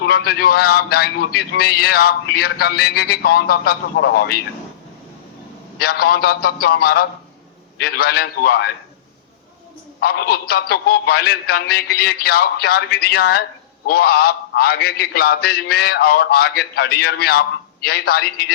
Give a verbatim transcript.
तुरंत जो है आप डायग्नोसिस में ये आप क्लियर कर लेंगे कि कौन सा तत्व प्रभावी है या कौन सा तत्व हमारा डिसबैलेंस हुआ है। अब उस तत्व को बैलेंस करने के लिए क्या उपचार विधियां हैं वो आप आगे की क्लासेज में और आगे थर्ड ईयर में आप यही सारी चीजें